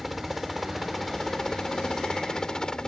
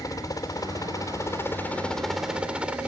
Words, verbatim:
(no speech)